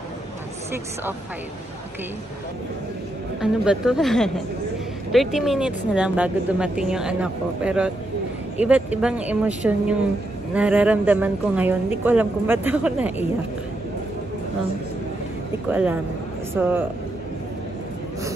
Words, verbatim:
six oh five. Okay. Ano ba to? thirty minutes na lang bago dumating yung anak ko. Pero, iba't ibang emosyon yung nararamdaman ko ngayon. Hindi ko alam kung ba't ako naiyak. Oh, hindi ko alam. So,